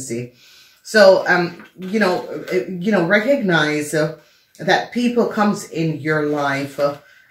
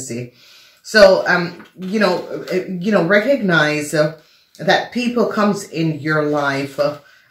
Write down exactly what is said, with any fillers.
See, so um, you know, you know, recognize uh, that people comes in your life uh,